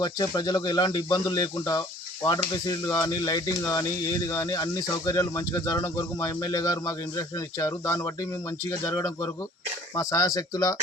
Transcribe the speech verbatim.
వచ్చే ప్రజలకు ఎలాంటి ఇబ్బందులు లేకుండా వాటర్ ఫెసిలిటీ కానీ లైటింగ్ కానీ ఏది కానీ అన్ని సౌకర్యాలు మంచిగా జరగడం కొరకు మా ఎమ్మెల్యే గారు మాకు ఇన్స్ట్రక్షన్ ఇచ్చారు. దాన్ని బట్టి మేము మంచిగా జరగడం కొరకు మా సహాయశక్తుల